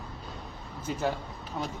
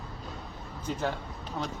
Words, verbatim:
যেটা আমাদের